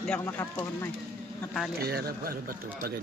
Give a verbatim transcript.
Hindi ako makaporma eh. Natali ako. Kaya ano ba ito?